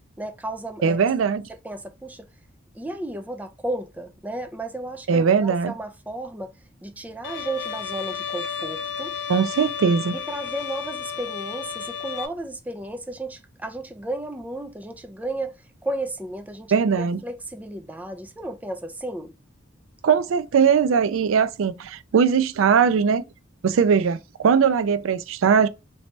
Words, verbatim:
né? Causa, É é, você verdade, você pensa: "Puxa, e aí, eu vou dar conta?", né. Mas eu acho que a é dança é verdade, uma forma de tirar a gente da zona de conforto com certeza. e trazer novas experiências, e com novas experiências a gente a gente ganha muito, a gente ganha conhecimento, a gente ganha Verdade. flexibilidade. Você não pensa assim? Com certeza, e é assim, os estágios, né, você veja, quando eu larguei para esse estágio